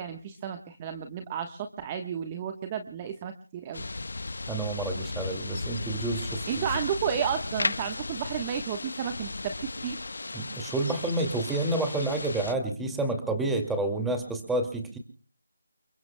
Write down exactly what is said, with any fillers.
يعني ما فيش سمك، إحنا لمّا بنبقى على الشط عادي واللي هو كده بنلاقي سمك كتير أوي. انا ما مرقش علي، بس انت بجوز شفتي. أنتم عندكم إيه أصلًا؟ أنتم عندكم البحر الميت هو فيه سمك أنتم بتركزوا فيه؟ شو البحر الميت؟ وفي عندنا بحر العقبة عادي، في سمك طبيعي ترى، والناس بتصطاد فيه كثير.